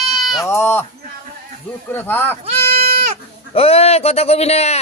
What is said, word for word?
চুপ করে থাক। এই কথা কবি না।